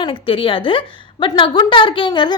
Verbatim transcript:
எனக்கு தெரியாது. பட் நான் குண்டா இருக்கேங்கிறது